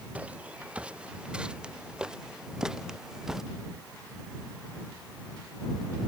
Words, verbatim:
(no speech)